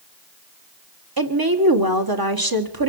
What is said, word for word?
It may be well that I should put